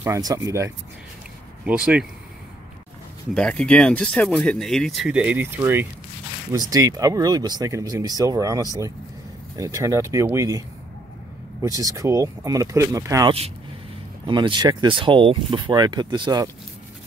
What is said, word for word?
find something today. We'll see. Back again. Just had one hitting eighty-two to eighty-three. It was deep. I really was thinking it was going to be silver, honestly. And it turned out to be a weedy, which is cool. I'm going to put it in my pouch. I'm going to check this hole before I put this up.